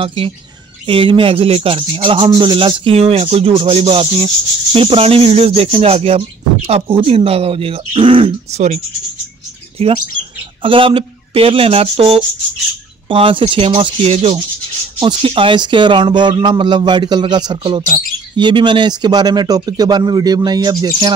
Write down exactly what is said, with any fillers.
कि एज में एग्स ले करती हैं। अल्हम्दुलिल्लाह किए हुए हैं, कोई झूठ वाली बात नहीं है। मेरी पुरानी वीडियोस देखें जाके, आप आपको खुद ही अंदाज़ा हो जाएगा। सॉरी, ठीक है। अगर आपने पेयर लेना है तो पाँच से छः मास की एज हो, उसकी आइस के राउंड अबाउट ना मतलब वाइट कलर का सर्कल होता है। ये भी मैंने इसके बारे में टॉपिक के बारे में वीडियो बनाई है, आप देखें ना।